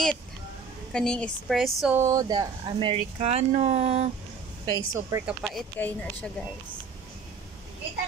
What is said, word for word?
Kaning espresso, the Americano. Kay super kapait kay na siya guys.